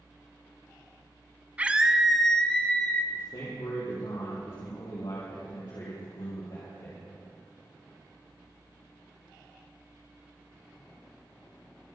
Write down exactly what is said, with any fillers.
The faint gray of the dawn was the only light that penetrated the gloom of that day.